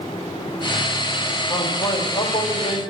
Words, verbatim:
Um, morning.